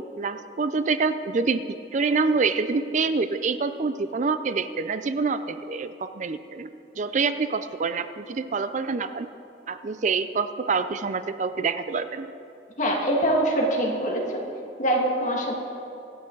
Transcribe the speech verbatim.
Last পর্যন্ত এটা যদি ভিক্টোরি না হয়ে এটা যদি ফেল হইতো, এই গল্প জীবনেও আপনি দেখতেন না, জীবনেও আপনি কখনোই লিখতেন না। যতই আপনি কষ্ট করেন, আপনি যদি ফলাফলটা না পান, আপনি সেই কষ্ট কাউকে, সমাজের কাউকে দেখাতে পারবেন না। হ্যাঁ, এটা অবশ্য ঠিক বলেছো। যাই হোক, তোমার সাথে